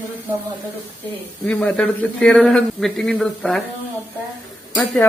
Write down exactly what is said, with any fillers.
ನೀವು ಮಾತಾಡಿದ್ಲೆ ತೀರದ ಮೀಟಿಂಗ್ ಇರುತ್ತಾ ಮತ್ತೆ